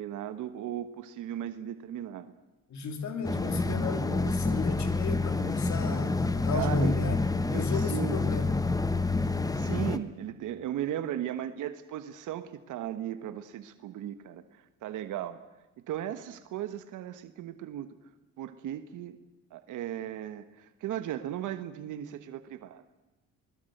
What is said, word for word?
Determinado ou possível, mas indeterminado. Justamente, considerado como possível, a gente veio para começar a resolver esse problema. Sim, ele tem, eu me lembro ali, e a disposição que tá ali para você descobrir, cara, tá legal. Então, essas coisas, cara, assim que eu me pergunto, por que que... É, que não adianta, não vai vir da iniciativa privada.